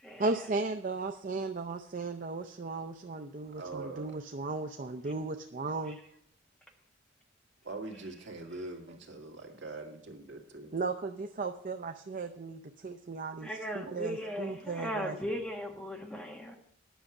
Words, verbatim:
I'm saying though, I'm saying though, I'm saying though, what you want, what you want to do, what you want to do, what you want, what you want to do, what you want. Why we just can't love each other like God intended to? No, because this hoe felt like she had the need to text me all these stupid ass food. I got a big ass boy to my hair.